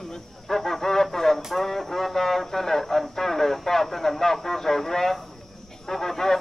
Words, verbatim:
这不是要不然对，我那这里按这里发展的那不手段，这不是。